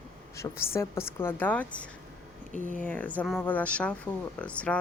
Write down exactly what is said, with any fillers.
щоб все поскладати. І замовила шафу зразу.